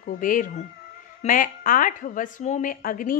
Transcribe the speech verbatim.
कुबेर हूँ। मैं आठ वसुओं में अग्नि